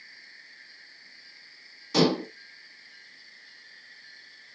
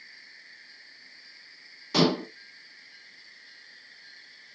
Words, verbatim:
(no speech)